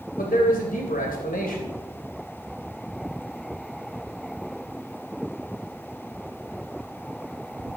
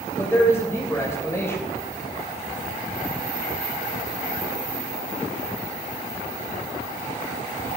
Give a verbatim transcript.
But there is a deeper explanation.